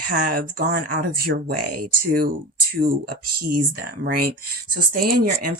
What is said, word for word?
have gone out of your way to to appease them, right? So stay in your